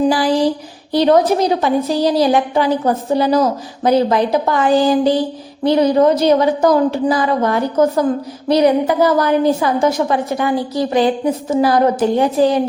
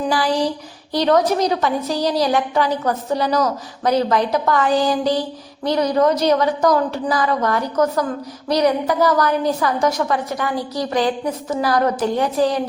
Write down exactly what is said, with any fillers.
ఉన్నాయి. ఈరోజు మీరు పనిచేయని ఎలక్ట్రానిక్ వస్తువులను మరి బయట పారేయండి. మీరు ఈరోజు ఎవరితో ఉంటున్నారో వారి కోసం మీరు ఎంతగా వారిని సంతోషపరచడానికి ప్రయత్నిస్తున్నారో తెలియచేయండి.